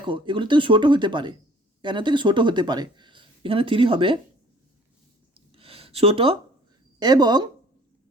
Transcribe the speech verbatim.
দেখো এগুলো থেকে ছোটো হতে পারে, এখানে থেকে ছোটো হতে পারে, এখানে থ্রি হবে ছোটো এবং